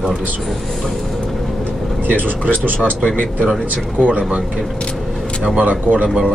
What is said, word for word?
todellisuutta. Jeesus Kristus haastoi mittelön itse kuolemankin, ja omalla kuolemalla